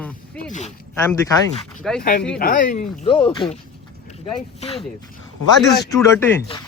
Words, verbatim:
See this. I am दिखाएंगे. Guys, I am दिखाएंगे. Bro. Guys, see this. Why this is too dirty?